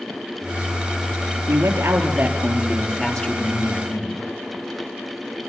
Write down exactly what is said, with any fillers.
We went out of that phone getting faster than we went in.